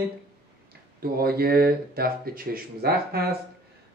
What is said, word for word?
دعای دفع چشم زخم هست